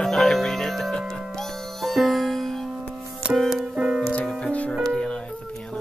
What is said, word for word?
I read it.